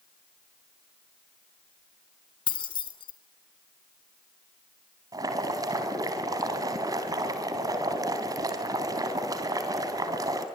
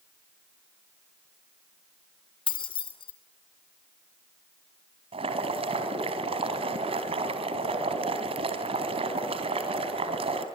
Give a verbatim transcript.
(no speech)